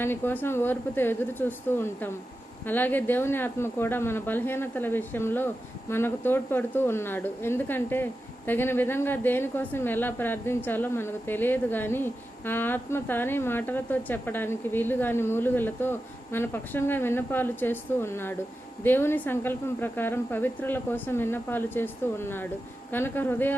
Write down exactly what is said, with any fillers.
దానికోసం ఓర్పుతో ఎదురు చూస్తూ ఉంటాం. అలాగే దేవుని ఆత్మ కూడా మన బలహీనతల విషయంలో మనకు తోడ్పడుతూ ఉన్నాడు. ఎందుకంటే తగిన విధంగా దేనికోసం ఎలా ప్రార్థించాలో మనకు తెలియదు, కానీ ఆ ఆత్మ తానే మాటలతో చెప్పడానికి వీలుగాని మూలుగులతో మన పక్షంగా విన్నపాలు చేస్తూ ఉన్నాడు. దేవుని సంకల్పం ప్రకారం పవిత్రుల కోసం విన్నపాలు చేస్తూ ఉన్నాడు. కనుక హృదయ